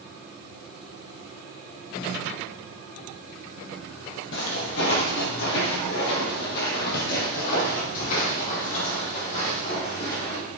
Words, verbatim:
(no speech)